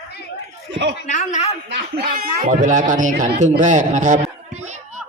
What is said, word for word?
น้ำน้ำหมดเวลาการแข่งขันครึ่งแรกนะครับ